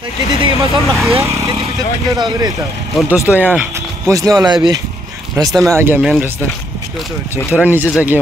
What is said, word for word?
और दोस्तों यहाँ पहुँचने वाला है अभी, रास्ता में आ गया मेन रास्ता, जो थोड़ा नीचे जाके